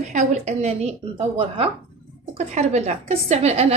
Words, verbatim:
نحاول انني ندورها وكتحربلها. كنستعمل انا